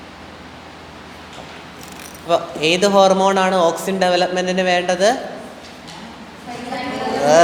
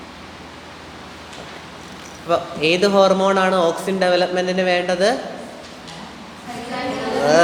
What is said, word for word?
അപ്പോൾ ഏത് ഹോർമോണാണ് ഓക്സിൻ ഡെവലപ്മെൻറ്റിന് വേണ്ടത്?